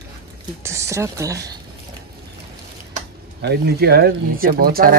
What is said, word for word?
दूसरा कलर नीचे है, नीचे बहुत सारा